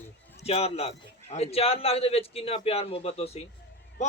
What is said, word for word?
ਚਾਰ ਲੱਖ। ਇਹ ਚਾਰ ਲੱਖ ਦੇ ਵਿੱਚ ਕਿੰਨਾ ਪਿਆਰ ਮੁਹੱਬਤ ਹੋ ਸੀ?